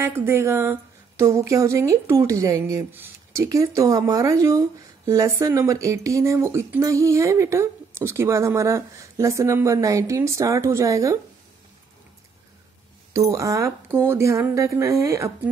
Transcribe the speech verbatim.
Crack देगा तो वो क्या हो जाएंगे, टूट जाएंगे। ठीक है, तो हमारा जो लेसन नंबर अठारह है वो इतना ही है बेटा। उसके बाद हमारा लेसन नंबर उन्नीस स्टार्ट हो जाएगा। तो आपको ध्यान रखना है अपने